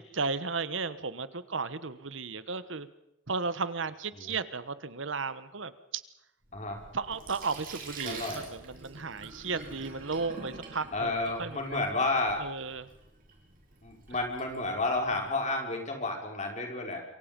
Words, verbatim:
ติดใจทั้งอะไรอย่างเงี้ย อย่างผมอะเมื่อก่อนที่ดูดบุหรี่อะ ก็คือพอเราทำงานเคอืรียด ม ๆ อะ พอถึงเวลามันก็แบบ อะฮะ พอออก ตอนออกไปสูบบุหรหนี่อย มันเหมือนมัน มันหายเครียดดี มันโล่งไปสักพักเอหนึ่ง อ ค่อยมมัาน เหมือนว่า เออ อืม มัน มันเหมือนว่าเราหาข้ออ้างเว้นจังหวะตรงนั้นได้ด้วยแหละ